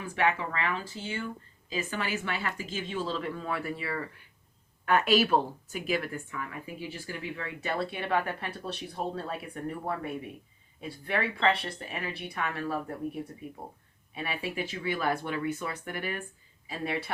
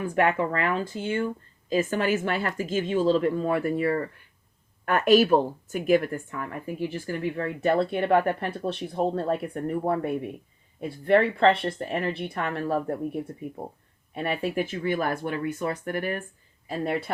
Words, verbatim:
comes back around to you is somebody's might have to give you a little bit more than you're uh, able to give at this time. I think you're just going to be very delicate about that pentacle. She's holding it like it's a newborn baby. It's very precious, the energy, time, and love that we give to people. And I think that you realize what a resource that it is. And they're telling